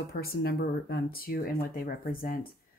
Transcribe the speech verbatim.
person number um, two and what they represent.